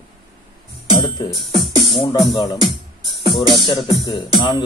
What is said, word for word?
அடுத்து மூன்றாம் காலம் ஒரு அச்சரத்திற்கு நான்கு